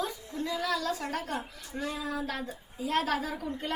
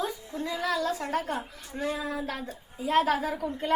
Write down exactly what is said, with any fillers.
पुण्याला आला सडाका या दादर कोण केला